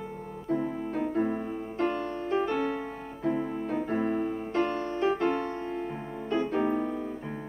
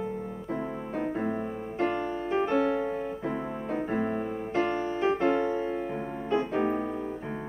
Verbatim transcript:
(no speech)